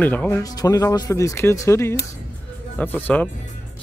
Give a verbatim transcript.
twenty dollars. twenty dollars for these kids' hoodies. That's what's up.